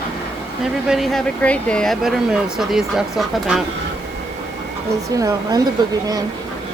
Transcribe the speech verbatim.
Everybody have a great day. I better move so these ducks will come out. Because, you know, I'm the boogeyman.